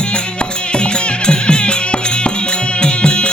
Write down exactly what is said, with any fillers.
(no speech)